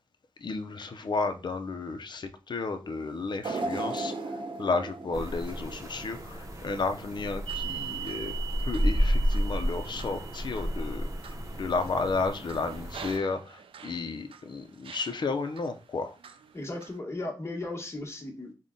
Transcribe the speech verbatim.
Il se voit dans le secteur de l'influence, là je parle des réseaux sociaux, un avenir qui euh, peut effectivement leur sortir de, de l'amarrage, de la misère et euh, se faire un nom, quoi. Exactement. Il y a, mais il y a aussi, aussi